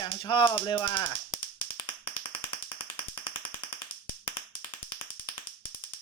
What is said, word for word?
อย่างชอบเลยว่ะ